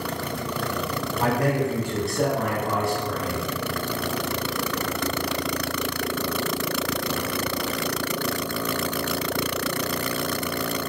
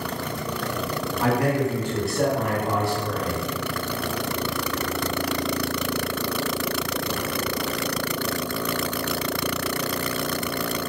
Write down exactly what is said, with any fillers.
I beg of you to accept my advice for me.